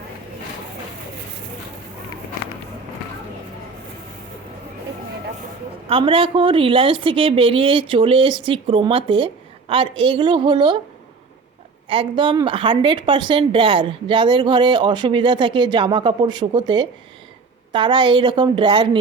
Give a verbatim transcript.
আমরা এখন রিলায়েন্স থেকে বেরিয়ে চলে এসেছি ক্রোমাতে। আর এগুলো হলো একদম হান্ড্রেড পারসেন্ট ড্রায়ার। যাদের ঘরে অসুবিধা থাকে জামা কাপড় শুকোতে, তারা এইরকম ড্রায়ার